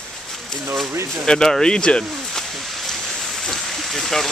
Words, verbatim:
In Norwegian. In Norwegian. You're totally